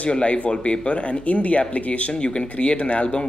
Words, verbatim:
your live wallpaper, and in the application you can create an album